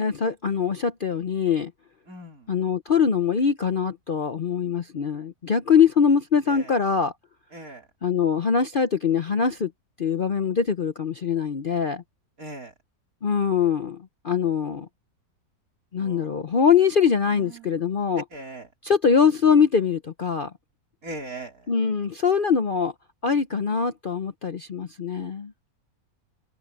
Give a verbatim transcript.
ね、さあの、おっしゃったように、うん。あの、取るのもいいかなとは思いますね。逆にその娘さんかええ、ら、ええ、あの、話したい時に話すっていう場面も出てくるかもしれないんで、ええ。うーん、あの、なんだろう、放任主義じゃないうーん。いんですけれども、ええちょっと様子を見てみるとか、ええええ。うん、そういうなのもありかなとは思ったりしますね。